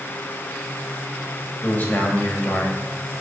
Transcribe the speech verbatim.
It was now near dark.